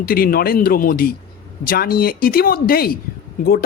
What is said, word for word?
প্রধানমন্ত্রী নরেন্দ্র মোদী, যা নিয়ে ইতিমধ্যেই গোটা